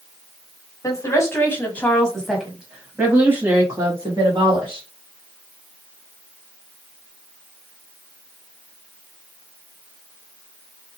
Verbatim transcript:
Since the restoration of Charles the Second, revolutionary clubs have been abolished.